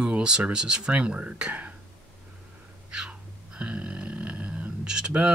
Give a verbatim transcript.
Google Services Framework. And just about